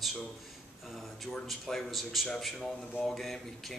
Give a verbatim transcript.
So uh, Jordan's play was exceptional in the ball game. He came